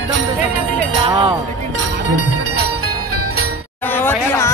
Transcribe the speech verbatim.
हाँ